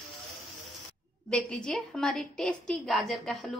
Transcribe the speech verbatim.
देख लीजिए हमारी टेस्टी गाजर का हलवा